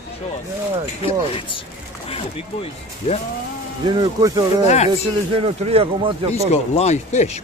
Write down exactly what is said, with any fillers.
Sure. Yeah, sure. The big boys. Yeah. You know, questo è c'è le tria comatti. He's got live fish.